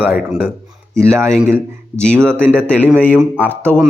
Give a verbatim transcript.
ായിട്ടുണ്ട്. ഇല്ല എങ്കിൽ ജീവിതത്തിൻ്റെ തെളിമയും അർത്ഥവും